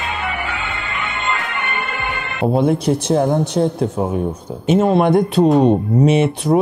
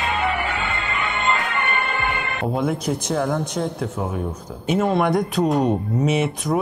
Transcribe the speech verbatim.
خب حالا که چه الان چه اتفاقی افتاد؟ این اومده تو مترو